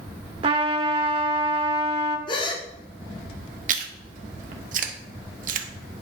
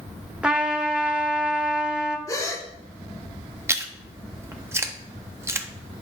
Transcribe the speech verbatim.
(no speech)